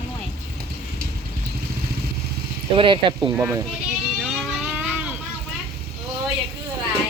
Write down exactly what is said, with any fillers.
หน่อยจะไม่ได้แค่ปรุงบ่เลยเอออย่าคืออะไร